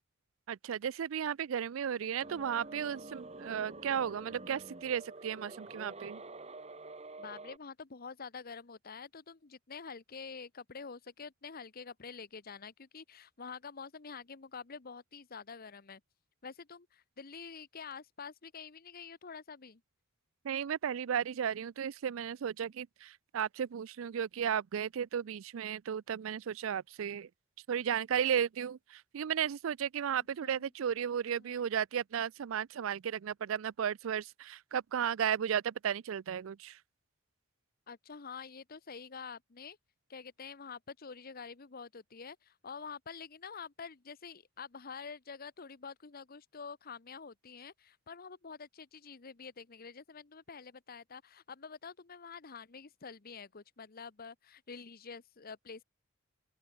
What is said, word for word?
अच्छा, जैसे अभी यहाँ पे गर्मी हो रही है ना, तो वहां पे उस अ, क्या होगा, मतलब क्या स्थिति रह सकती है मौसम की वहां पे? बाप रे, वहां तो बहुत ज्यादा गर्म होता है, तो तुम जितने हल्के कपड़े हो सके उतने हल्के कपड़े लेके जाना, क्योंकि वहां का मौसम यहाँ के मुकाबले बहुत ही ज्यादा गर्म है। वैसे तुम दिल्ली के आसपास भी कहीं भी नहीं गई हो थोड़ा सा भी? नहीं, मैं पहली बार ही जा रही हूँ, तो इसलिए मैंने सोचा कि आपसे पूछ लूं, क्योंकि आप गए थे तो बीच में, तो तब मैंने सोचा आपसे थोड़ी जानकारी ले लेती हूँ, क्योंकि मैंने ऐसे सोचा कि वहां पे थोड़े ऐसे चोरी वोरियां भी हो जाती है, अपना सामान संभाल के रखना पड़ता है, अपना पर्स वर्स कब कहाँ गायब हो जाता है पता नहीं चलता है कुछ। अच्छा, हाँ, ये तो सही कहा आपने। क्या कहते हैं, वहां पर चोरी चकारी भी बहुत होती है। और वहां पर लेकिन ना, वहां पर जैसे अब हर जगह थोड़ी बहुत कुछ ना कुछ तो खामियां होती हैं। पर वहां पर बहुत अच्छी अच्छी चीजें भी है देखने के लिए, जैसे मैंने तुम्हें पहले बताया था। अब मैं बताऊँ तुम्हें, वहाँ धार्मिक स्थल भी है कुछ, मतलब रिलीजियस प्लेस